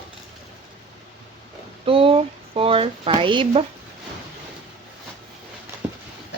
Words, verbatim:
two, four, five.